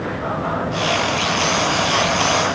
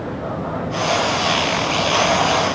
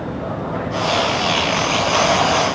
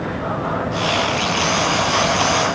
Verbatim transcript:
(no speech)